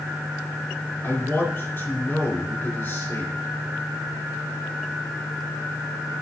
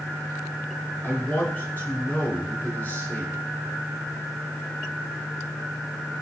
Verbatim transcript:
I want to know his state.